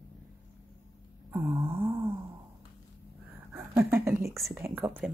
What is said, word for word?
Oh. Legst du deinen Kopf hin.